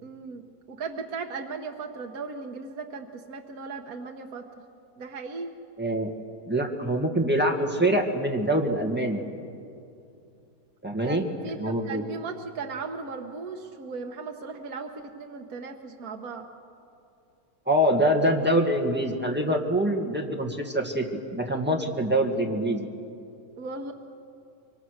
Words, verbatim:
امم وكانت بتلعب المانيا فتره. الدوري الانجليزي ده كنت سمعت ان هو لعب المانيا فتره، ده حقيقي؟ آه لا، هو ممكن بيلعبوا فرق من الدوري الالماني، كان فاهماني؟ في يعني هو كان في بي... ماتش كان عمرو مربوش ومحمد صلاح بيلعبوا فيه الاتنين من تنافس مع بعض. اه ده ده الدوري الانجليزي، كان ليفربول ضد مانشستر سيتي، ده كان ماتش في الدوري الانجليزي. والله.